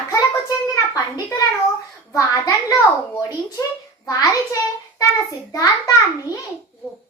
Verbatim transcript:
శాఖలకు చెందిన పండితులను వాదనలో ఓడించి వారిచే తన సిద్ధాంతాన్ని